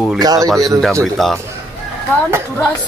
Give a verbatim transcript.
Kapal Sunda Blitar.